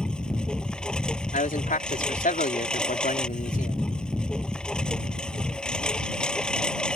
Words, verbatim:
I was in practice for several years before joining the museum.